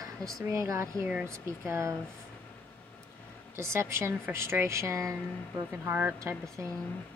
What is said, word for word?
There's three I got here. Speak of deception, frustration, broken heart type of thing.